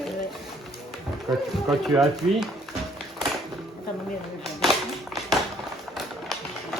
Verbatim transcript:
Quand, quand tu appuies.